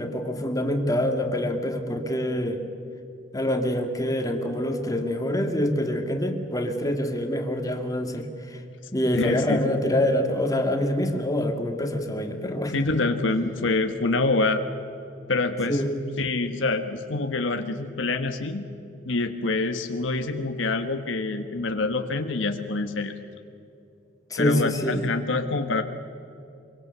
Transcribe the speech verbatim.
poco fundamentadas. La pelea empezó porque al man dijeron que eran como los tres mejores y después llega Kenji, ¿cuáles tres? Yo soy el mejor, ya jódanse. Y ahí se Sí, agarraron sí. una tiradera. O sea, a mí se me hizo una boda cómo empezó esa vaina, pero bueno. Sí, total, fue, fue, fue una bobada. Pero después, Sí, sí, o sea, es como que los artistas pelean así y después uno dice como que algo que en verdad lo ofende y ya se ponen serios. sí, Pero sí, al, al sí. final todo es como para